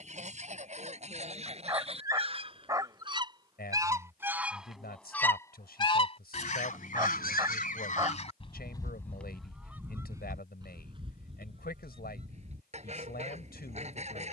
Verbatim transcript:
Stabbed him and did not stop till she felt the stout punch of her throat, the chamber of Milady into that of the maid, and quick as lightning he slammed to with the